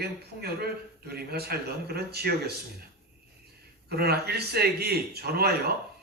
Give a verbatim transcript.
풍요를 누리며 살던 그런 지역이었습니다. 그러나 일 세기 전후하여